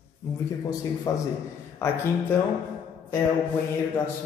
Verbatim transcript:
Vamos ver o que eu consigo fazer. Aqui então é o banheiro da